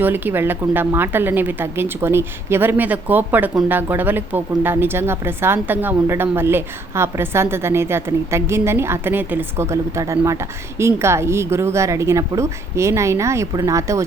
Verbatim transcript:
జోలికి వెళ్లకుండా మాటలు అనేవి తగ్గించుకొని ఎవరి మీద కోప్పడకుండా గొడవలకు పోకుండా నిజంగా ప్రశాంతంగా ఉండడం వల్లే ఆ ప్రశాంతత అనేది అతనికి తగ్గిందని అతనే తెలుసుకోగలుగుతాడనమాట. ఇంకా ఈ గురువుగారు అడిగినప్పుడు, ఏనాయనా ఇప్పుడు నాతో